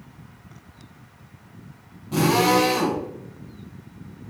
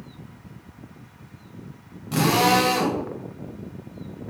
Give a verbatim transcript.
(no speech)